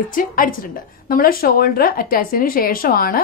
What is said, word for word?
വെച്ച് അടിച്ചിട്ടുണ്ട്. നമ്മൾ ഷോൾഡർ അറ്റാച്ച് ചെയ്തതിന് ശേഷമാണ്